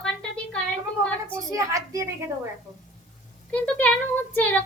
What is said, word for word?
ওখানটা দিয়ে কারেন্ট ওখানে বসিয়ে হাত দিয়ে রেখে দেবো এখন। কিন্তু কেন হচ্ছে এরকম?